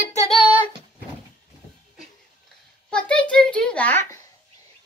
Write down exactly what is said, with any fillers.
But they do do that.